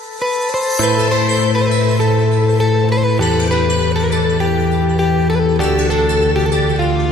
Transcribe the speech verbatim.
(no speech)